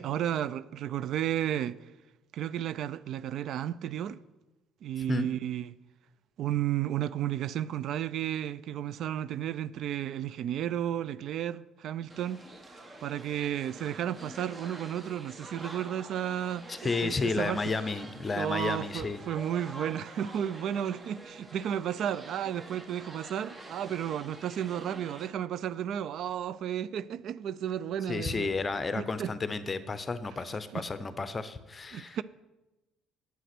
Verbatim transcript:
Ahora re- recordé, creo que la, car- la carrera anterior Mm. y un- una comunicación con radio que, que comenzaron a tener entre el ingeniero, Leclerc, Hamilton, para que se dejaran pasar uno con otro. No sé si recuerda esa, Sí, es- sí, la esa de parte. Miami, la de Oh, Miami, fue, sí. fue muy buena, muy buena porque déjame pasar. Ah, después te dejo pasar. Ah, pero no está haciendo rápido. Déjame pasar de nuevo. Oh, fue, fue súper buena. Sí, sí, era, era constantemente pasas, no pasas, pasas, no pasas.